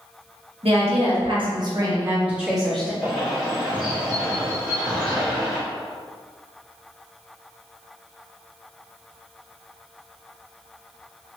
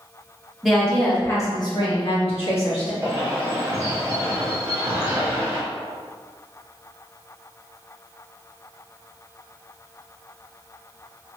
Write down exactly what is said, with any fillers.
The idea of passing the spring and having to trace our ship.